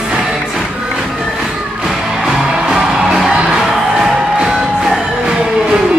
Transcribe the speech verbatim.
(no speech)